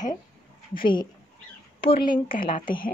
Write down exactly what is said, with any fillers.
है वे पुल्लिंग कहलाते हैं।